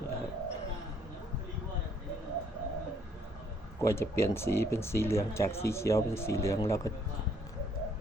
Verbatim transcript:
กว่าจะเปลี่ยนสีเป็นสีเหลืองจากสีเขียวเป็นสีเหลืองเราก็